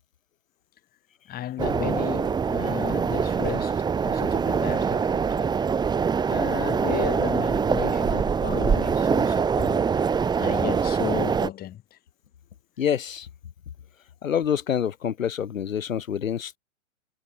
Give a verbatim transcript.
And uh, many uh, less stressed system adapt faster. Uh, their mental health is also uh, yet so important. Yes, I love those kinds of complex organizations within